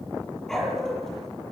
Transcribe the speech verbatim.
(no speech)